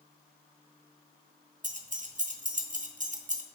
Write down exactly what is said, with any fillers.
(no speech)